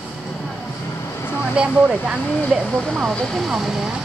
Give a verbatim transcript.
Xong em đem vô để cho ăn, đệ vô cái màu, cái cái màu này nhé.